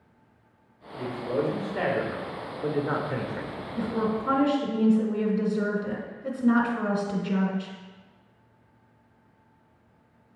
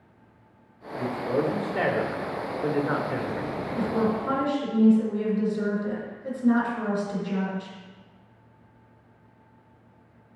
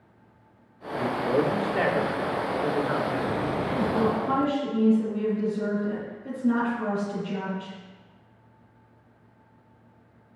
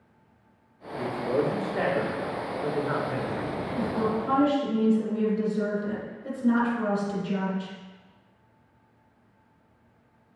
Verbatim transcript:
Explosion staggered, but did not penetrate. If we're punished, it means that we have deserved it. It's not for us to judge.